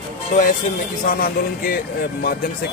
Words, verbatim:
तो ऐसे में किसान आंदोलन के माध्यम से